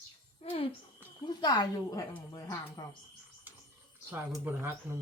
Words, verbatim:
อืมมันตายอยู่ไอ้ของเบอร์ห้ามเขาใช่เป็นบนฮักนึง